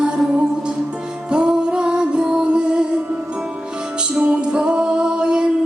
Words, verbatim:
Naród poraniony wśród wojen.